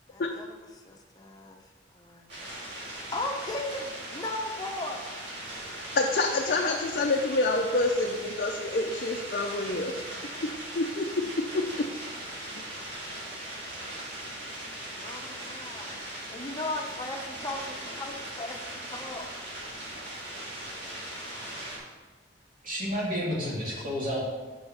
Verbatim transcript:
And the other sister for oh, no more. Tell her to send it to me out person because it, she's from real. You know, it's fast and talk, it's coming fast and talk. She might be able to disclose out